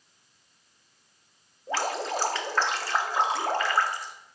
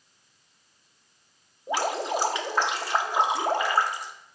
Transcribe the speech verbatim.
(no speech)